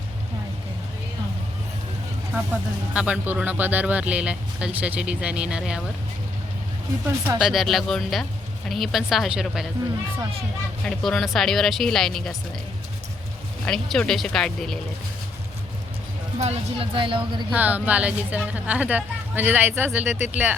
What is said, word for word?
आपण पूर्ण पदर भरलेला आहे. कलशाची डिझाईन येणार आहे यावर. पदरला गोंडा आणि ही पण सहाशे रुपयाला जाईल. आणि पूर्ण साडीवर अशी ही लाईनिंग असणार आहे. आणि छोटेसे काठ दिलेले आहेत. बालाजीला जायला वगैरे हां बालाजीचं आता म्हणजे जायचं असेल तर तिथल्या